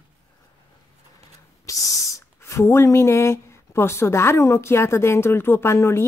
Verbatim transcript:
Psst, Fulmine, posso dare un'occhiata dentro il tuo pannolino?